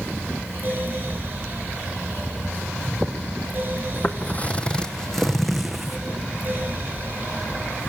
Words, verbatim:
(no speech)